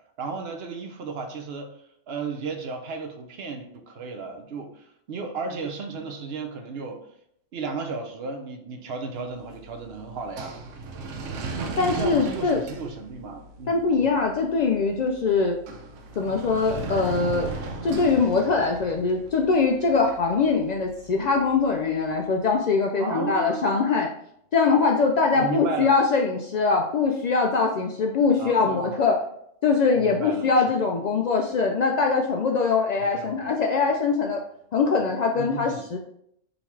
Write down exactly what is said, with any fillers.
然后呢，这个衣服的话，其实呃也只要拍个图片就可以了，就你有而且生成的时间可能就一两个小时，你你调整调整的话就调整的很好了呀。但是这极有神秘嘛，但不一样啊，这对于就是怎么说呃，这对于模特来说也是，这对于这个行业里面的其他工作人员来说将是一个非常大的伤害。这样的话，就大家不需要摄影师了，不需要造型师，不需要模特，就是也不需要这种工作室，那大家全部都用 A I 生成，而且 A I 生成的很可能它跟它实